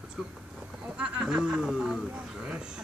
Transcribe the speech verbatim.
Let's go. Oh, uh, uh, uh, uh, uh, fresh.